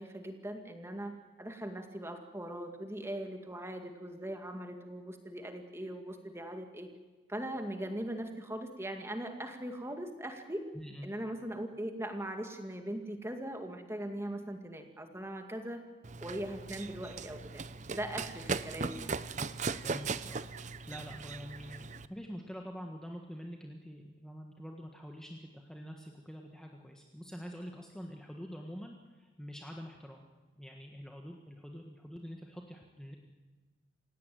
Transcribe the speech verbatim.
خايفة جدًا إن أنا أدخّل نفسي بقى في حوارات، ودي قالت وعادت وإزاي عملت وبُص دي قالت إيه وبُص دي عادت إيه، فأنا مجنّبة نفسي خالص، يعني أنا آخري خالص، آخري إمم، إن إمم. أنا مثلًا أقول إيه، لأ معلش إن بنتي كذا ومحتاجة إن هي مثلًا تنام، أصل أنا كذا وهي هتنام دلوقتي أو بتاع، ده آخري في الكلام يعني. لا، لأ، هو يعني ما فيش مشكلة طبعًا، وده نُضْج منِّك إن أنتِ أنتِ فاهمة، أنتِ برضه ما تحاوليش إن أنتِ تدخّلي نَفْسِك وكده، فدي حاجة كويسة. بُصّي، أنا عايز أقول لِك أصلًا الحدود عمومًا مش عدم احترام، يعني العدود الحدود الحدود إن أنتِ تحطّي ح إن